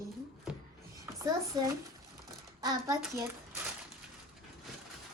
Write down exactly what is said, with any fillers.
Sosun. A, paket.